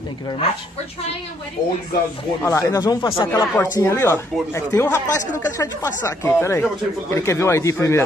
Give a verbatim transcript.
Thank you very much. Olha lá, e nós vamos passar aquela portinha ali, ó. É que tem um rapaz que não quer deixar de passar aqui, pera aí. Ele quer ver o I D primeiro.